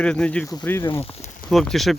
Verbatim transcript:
Через недільку приїдемо. Хлопці ще